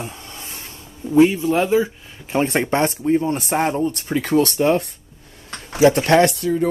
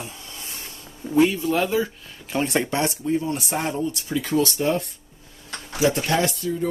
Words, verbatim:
weave leather. Kind of looks like basket weave on the saddle. It's pretty cool stuff. We got the pass-through door.